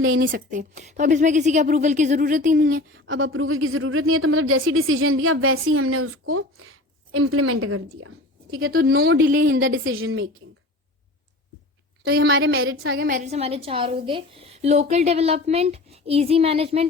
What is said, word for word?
ले नहीं सकते। तो अब इसमें किसी के अप्रूवल की ज़रूरत ही नहीं है। अब अप्रूवल की ज़रूरत नहीं है तो मतलब जैसी डिसीजन लिया वैसे ही हमने उसको इम्प्लीमेंट कर दिया, ठीक है। तो no delay in the decision making. तो ये हमारे मेरिट्स आ गए। मेरिट्स हमारे चार हो गए, लोकल डेवलपमेंट, इजी मैनेजमेंट,